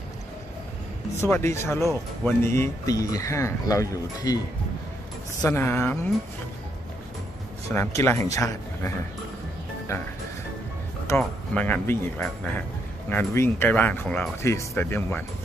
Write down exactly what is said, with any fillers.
สวัสดีชาวโลกวันนี้ตีห้าเราอยู่ที่สนามสนามกีฬาแห่งชาตินะฮะก็มางานวิ่งอีกแล้วนะฮะงานวิ่งใกล้บ้านของเราที่สเตเดียมวัน